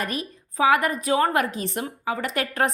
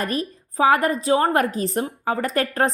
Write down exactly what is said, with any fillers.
father John വർഗീസും അവിടുത്തെ trust